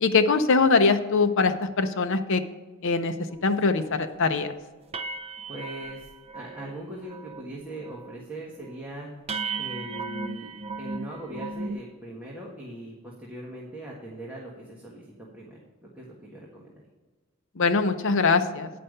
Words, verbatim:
¿Y qué consejos darías tú para estas personas que, eh, necesitan priorizar tareas? Pues, a algún consejo que pudiese ofrecer sería el el no agobiarse, eh, primero y posteriormente atender a lo que se solicitó primero. Creo que es lo que yo recomendaría. Bueno, muchas gracias.